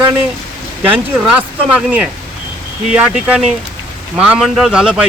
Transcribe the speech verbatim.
त्यांची रास्त मागणी आहे की या ठिकाणी महामंडळ झालं पाहिजे.